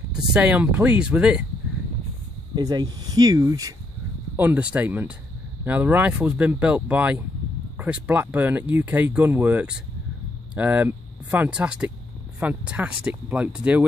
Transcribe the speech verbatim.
To say I'm pleased with it is a huge understatement. Now, the rifle's been built by Chris Blackburn at U K Gunworks. Um, fantastic, fantastic bloke to deal with.